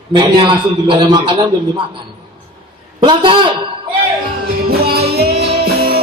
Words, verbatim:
Mainnya langsung di luar, ada makanan belum dimakan. Belakang.